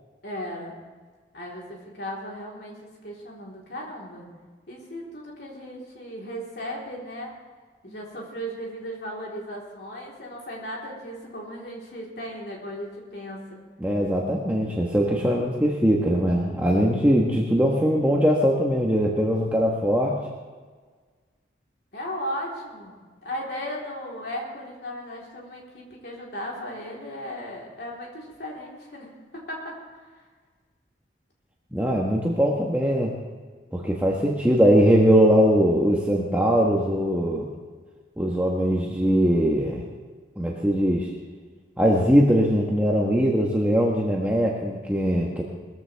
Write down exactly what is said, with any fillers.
É, aí você ficava realmente se questionando, caramba, e se tudo que a gente recebe, né, já sofreu as devidas valorizações, se não foi nada disso como a gente tem, né, como a gente pensa. É, exatamente. Esse é o questionamento que fica, né? Além de, de tudo, é um filme bom de ação também, onde ele é apenas um cara forte. É ótimo. A ideia do Hércules, na verdade, ter uma equipe que ajudava ele é, é muito diferente, né? Não, é muito bom também, né? Porque faz sentido. Aí revelou lá o- os centauros, o- os homens de. Como é que se diz? As hidras, né? Que não eram hidras, o leão de Nemeca, que, que